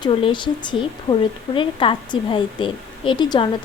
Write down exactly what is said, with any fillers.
চলে এসেছি ফরিদপুরের কাচ্চি ভাইতে। এটি জনতা